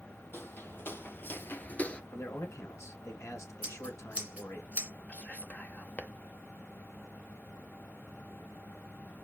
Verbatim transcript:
On their own accounts, they've asked a short time for it.